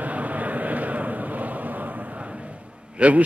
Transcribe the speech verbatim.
Je vous